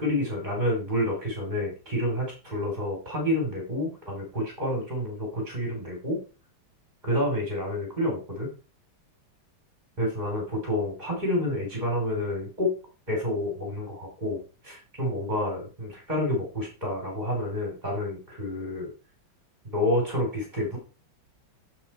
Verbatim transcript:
끓이기 전에 라면 물 넣기 전에 기름 살짝 둘러서 파기름 내고 그다음에 고춧가루 좀 넣어서 고추기름 내고 그 다음에 이제 라면을 끓여 먹거든. 그래서 나는 보통 파기름은 애지간하면은 꼭 내서 먹는 것 같고 좀 뭔가 좀 색다르게 먹고 싶다라고 하면은 나는 그 너처럼 비슷해.